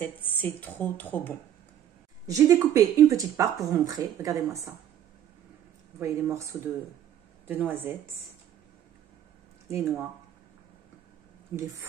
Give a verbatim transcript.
C'est trop trop bon. J'ai découpé une petite part pour vous montrer. Regardez-moi ça. Vous voyez les morceaux de, de noisettes, les noix. Il est fou.